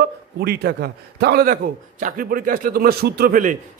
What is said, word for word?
কুড়ি টাকা। তাহলে দেখো চাকরি পরীক্ষা আসলে তোমরা সূত্র ফেলে